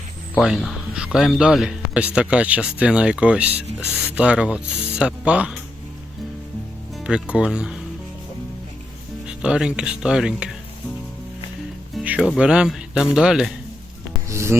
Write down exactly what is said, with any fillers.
Файно. Шукаємо далі. Ось така частина якогось старого цепа. Прикольно. Стареньке, стареньке. Що, беремо, йдемо далі.